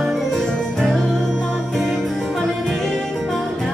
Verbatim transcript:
(no speech)